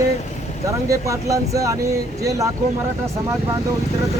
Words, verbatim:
जरांगे पाटलांचं आणि जे लाखो मराठा समाज बांधव इतरत्र